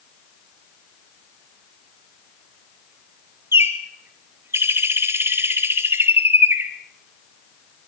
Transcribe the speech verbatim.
(no speech)